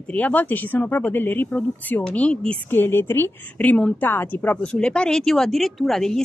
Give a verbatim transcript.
A volte ci sono proprio delle riproduzioni di scheletri rimontati proprio sulle pareti o addirittura degli